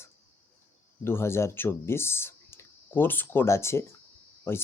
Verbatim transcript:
দু হাজার চব্বিশ। কোর্স কোড আছে